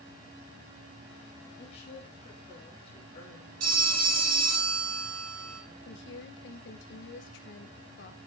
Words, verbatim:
It should prefer to earn. And here can continuous trend of profit.